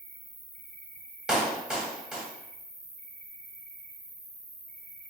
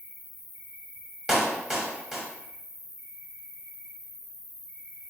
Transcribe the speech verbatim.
(no speech)